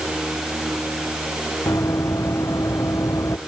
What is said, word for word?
(no speech)